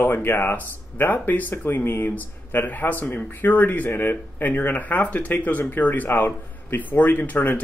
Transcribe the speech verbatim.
and gas, that basically means that it has some impurities in it, and you're going to have to take those impurities out before you can turn it into